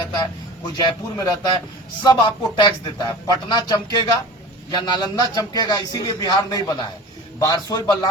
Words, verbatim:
रहता है, कोई जयपुर में रहता है, सब आपको टैक्स देता है। पटना चमकेगा या नालंदा चमकेगा, इसीलिए बिहार नहीं बना है। बारसोई बल्ला